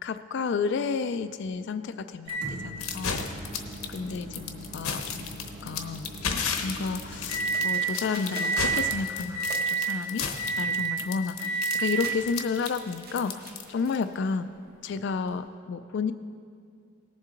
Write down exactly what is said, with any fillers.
갑과 을의 이제 상태가 되면 안 되잖아요. 근데 이제 뭔가 뭔가 뭔가 어, 저 사람이 나를 어떻게 생각하나, 저 사람이 나를 정말 좋아하나, 약간 이렇게 생각을 하다 보니까 정말 약간 제가 뭐 본인